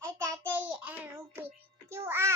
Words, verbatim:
Italy and Q R